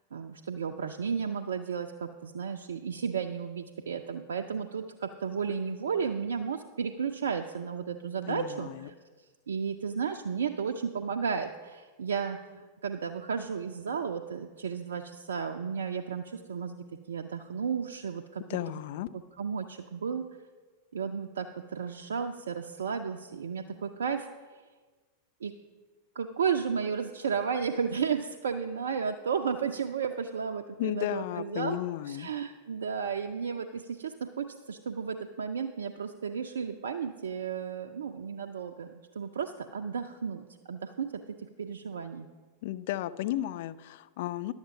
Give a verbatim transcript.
а, чтобы я упражнения могла делать как-то, знаешь, и, и себя не убить при этом. Поэтому тут как-то волей-неволей у меня мозг переключается на вот эту задачу, Понимаю. и ты знаешь, мне это очень помогает. Я, когда выхожу из зала, вот э, через два часа, у меня, я прям чувствую мозги такие отдохнувшие, вот как будто Да. такой комочек был, и он вот так вот разжался, расслабился, и у меня такой кайф. И какое же мое разочарование, когда я вспоминаю о том, а почему я пошла в этот Да, тренажерный зал. понимаю. Да, и мне вот, если честно, хочется, чтобы в этот момент меня просто лишили памяти, э, ну, ненадолго, чтобы просто отдохнуть, отдохнуть от этих переживаний. Да, понимаю. А, ну,